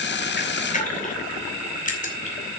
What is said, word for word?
(no speech)